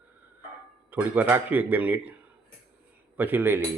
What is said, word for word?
થોડીક વાર રાખશું, એક બે મિનિટ, પછી લઈ લઈએ.